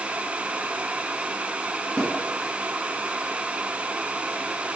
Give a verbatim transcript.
(no speech)